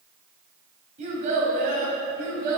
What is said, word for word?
You go, girl. You go.